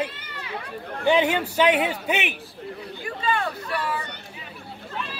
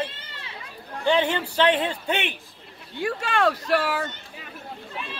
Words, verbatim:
Let him say his piece. You go, sir.